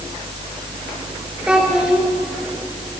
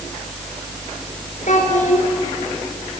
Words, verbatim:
Daddy.